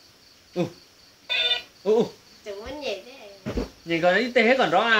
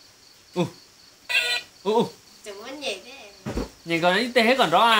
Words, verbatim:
Ủa. Ủa. Chẳng muốn nhảy thế. Nhìn còn ít tê hết còn rõ à.